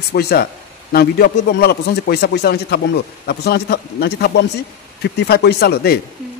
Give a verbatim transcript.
Poisa. Nang video upload bom lo la puson si poisa poisa nang si tabom lo. La puson nang si nang si tabom si fifty five poisa lo deh.